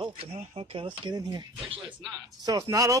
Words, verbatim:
Open, huh? Okay, let's get in here. Actually, it's not. So it's not open?